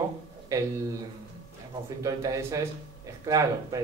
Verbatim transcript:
el, el conflicto de intereses es claro, pero